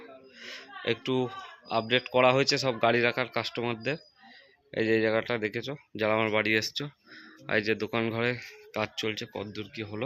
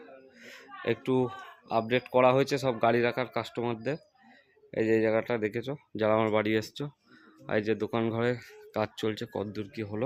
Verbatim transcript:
একটু আপডেট করা হয়েছে সব গাড়ি রাখার কাস্টমারদের। এই যে এই জায়গাটা দেখেছো যারা আমার বাড়ি এসছো, এই যে দোকান ঘরে কাজ চলছে কতদূর কি হলো।